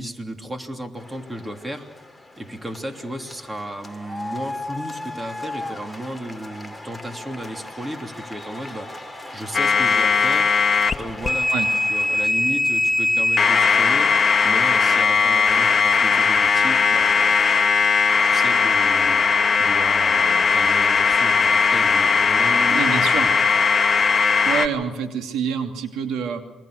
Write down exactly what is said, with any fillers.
liste de trois choses importantes que je dois faire. Et puis comme ça, tu vois, ce sera moins flou ce que tu as à faire et tu auras moins de tentation d'aller scroller parce que tu vas être en mode, bah, je sais ce que je dois faire. Donc voilà, ouais. Tu vois, à la limite, tu peux te permettre de scroller, mais si à la fin de la journée, tu as fait tes objectifs, bah, tu sais que tu dois t'amener là-dessus. Après, bien sûr. Ouais, en fait, essayer un petit peu de...